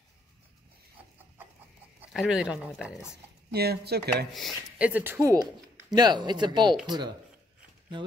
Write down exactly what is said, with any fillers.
I really don't know what that is. Yeah, it's okay. It's a tool. No, oh, it's a bolt. Put a